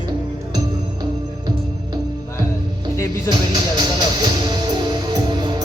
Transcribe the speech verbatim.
Episode বেরিয়ে যাবে।